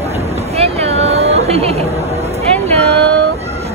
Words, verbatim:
Hello! Hello!